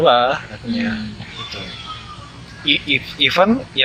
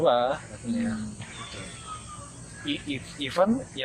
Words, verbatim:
lah katanya. Hmm. Gitu. Even ya